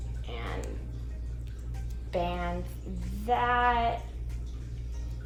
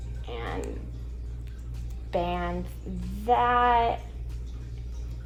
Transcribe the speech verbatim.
and band that